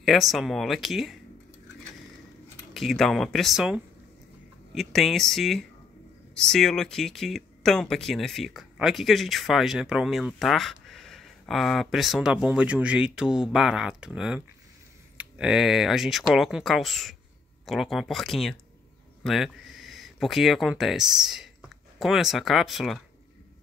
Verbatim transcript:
essa mola aqui, que dá uma pressão, e tem esse selo aqui que tampa aqui, né, fica. Aí o que que a gente faz, né, para aumentar a pressão da bomba de um jeito barato, né? É, a gente coloca um calço, coloca uma porquinha, né? Porque o que acontece? Com essa cápsula,